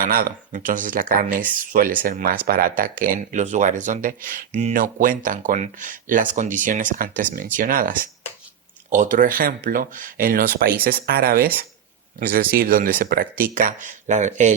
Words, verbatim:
ganado. Entonces la carne suele ser más barata que en los lugares donde no cuentan con las condiciones antes mencionadas. Otro ejemplo, en los países árabes, es decir, donde se practica la, el